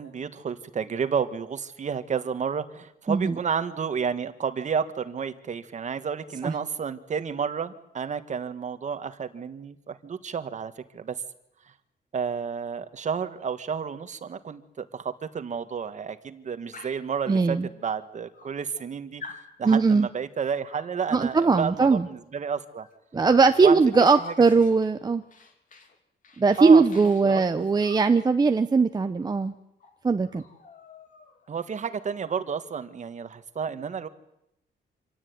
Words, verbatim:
بيدخل في تجربة وبيغوص فيها كذا مرّة، فهو اهم. بيكون عنده يعني قابلية أكتر إن هو يتكيّف، يعني أنا عايز أقول لِك إن أنا صح. أصلًا تاني مرّة أنا كان الموضوع أخَد منّي في حدود شهر على فكرة بس، آآ شهر أو شهر ونُص وأنا كنت تخطّيت الموضوع، يعني أكيد مش زي المرّة اللي فاتت أوكي. بعد كل السنين دي إمم، لحد أمّا إمم. بقيت ألاقي حَل، لأ آه أنا بقى طبعًا، الموضوع طبعًا. بالنسبة لي أسرع، بقى بقى في وعلى نضج فكرة في حاجة أكتر و آه. بقى في آه، نضج في و نضج أكتر. ويعني طبيعي الإنسان بيتعلّم، آه. اتفضل كمّل. هو في حاجة تانية برضه أصلًا يعني لاحظتها، إن أنا الو